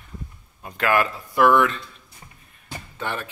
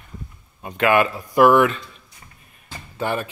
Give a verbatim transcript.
I've got a third data